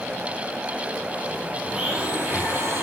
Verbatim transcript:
(no speech)